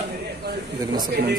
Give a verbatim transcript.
देखना सब